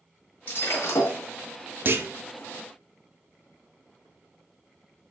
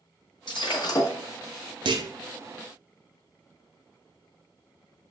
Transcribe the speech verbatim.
(no speech)